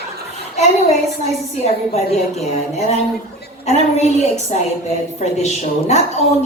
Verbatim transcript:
Anyway, it's nice to see everybody again, and I'm and I'm really excited for this show. Not only